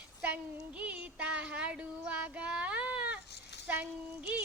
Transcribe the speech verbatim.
ಸಂಗೀತ ಹಾಡುವಾಗ ಸಂಗೀತ